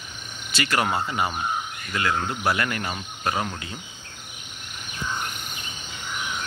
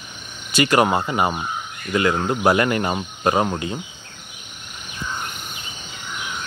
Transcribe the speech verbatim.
சீக்கிரமாக நாம் இதிலிருந்து பலனை நாம் பெற முடியும்.